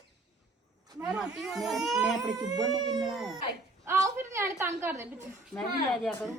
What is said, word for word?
ਮੈਂ ਰੋਟੀ ਮੈਂ ਆਪਣੇ ਚੁੱਬਣ ਨੂੰ ਵੀ ਬਣਾਇਆ। ਆਓ ਫਿਰ ਨਿਆਣੇ ਤੰਗ ਕਰਦੇ ਪਿੱਛੇ। ਮੈਂ ਵੀ ਲੈ ਜਾ ਕਰੂੰ।